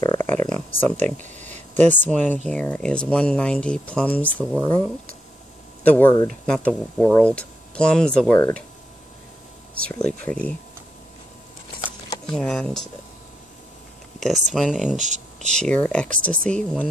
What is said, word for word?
or I don't know, something. This one here is one ninety, Plums the World. The Word, not the world. Plums the Word. It's really pretty. And this one in Sheer Ecstasy, one